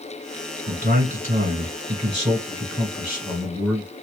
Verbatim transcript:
From time to time, he consulted the compass on the word